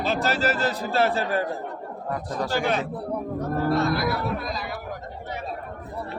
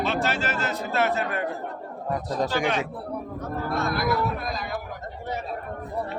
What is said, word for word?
বাচ্চা যে যে সুতা আছে। আচ্ছা দর্শক